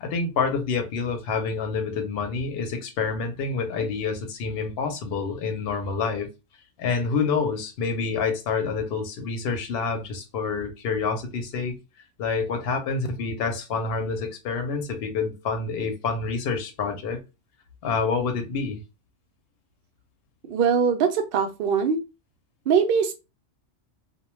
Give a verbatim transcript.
I think part of the appeal of having unlimited money is experimenting with ideas that seem impossible in normal life. And who knows, maybe I'd start a little s- research lab just for curiosity's sake. Like, what happens if we test fun, harmless experiments? If we could fund a fun research project, uh, what would it be? Well, that's a tough one. Maybe